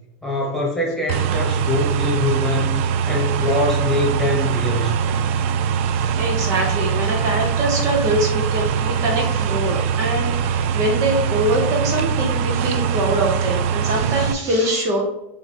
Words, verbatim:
Uh, perfect characters don't feel human, and flaws make them realistic. Exactly. When a character struggles, we can we connect more, and when they overcome something, we feel proud of them. And sometimes feels show